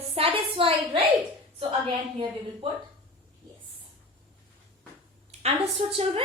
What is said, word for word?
satisfied, right? So again here we will put yes. Understood, children?